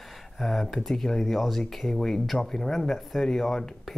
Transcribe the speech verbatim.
uh, particularly the Aussie Kiwi, dropping around about thirty odd